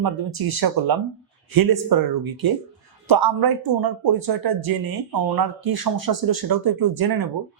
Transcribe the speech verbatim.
মাধ্যমে চিকিৎসা করলাম হিল স্পারের রোগীকে। তো আমরা একটু ওনার পরিচয়টা জেনে ওনার কি সমস্যা ছিল সেটাও তো একটু জেনে নেব।